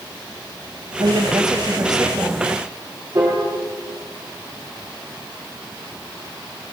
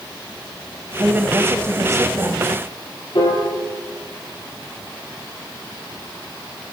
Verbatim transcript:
Leave an answer to her sit down.